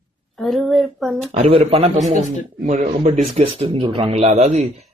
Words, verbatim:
அருவருப்பான அருவருப்பான ரொம்ப டிஸ்கஸ்ட்னு சொல்றாங்கல்ல, அதாவது